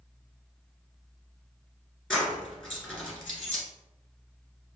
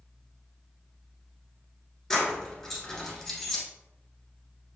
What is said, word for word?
(no speech)